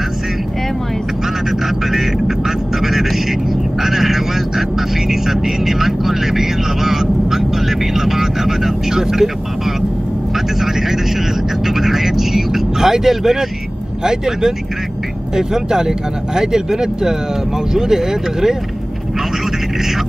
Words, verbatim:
ايه مايز انا تتقبلي ما تتقبلي هذا الشيء. انا حاولت قد ما فيني، صدقيني ما نكون لابقين لبعض، ما نكون لابقين لبعض ابدا، مشان نركب مع بعض. ما تزعلي، هيدا شغل، انتم بالحياه شيء وبالطبع هيدي البنت هيدي البنت ايه فهمت عليك انا. هيدي البنت موجوده ايه دغري؟ موجوده.